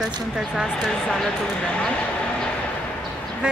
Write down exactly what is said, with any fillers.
că sunteți astăzi alături de noi.